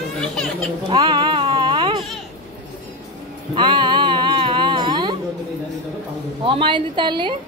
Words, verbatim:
ఓమైంది తల్లి.